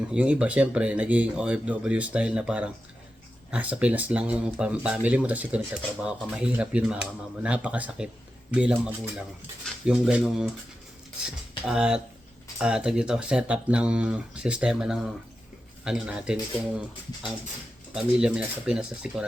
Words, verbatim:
Yung iba syempre naging O F W style na parang nasa Pinas lang yung family mo, tapos ikaw nagtatrabaho ka. Mahirap yun mga kamamo, napakasakit bilang magulang yung ganong at uh, uh, dito setup ng sistema ng ano natin, kung ang pamilya mo nasa Pinas, tapos ikaw